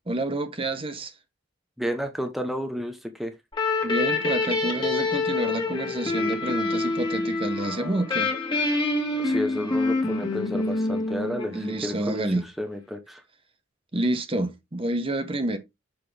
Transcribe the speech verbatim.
Hola, bro, ¿qué haces? Bien, acá un tal aburrido, ¿usted qué? Bien, por acá con ganas de continuar la conversación de preguntas hipotéticas. ¿Le hacemos o qué? Sí, eso no lo pone a pensar bastante. Hágale, si quiere Listo, comience hágale. usted, mi pex. Listo, voy yo de primero.